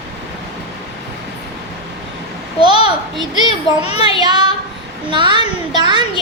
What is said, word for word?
ஓ, இது பொம்மையா? நான் தான்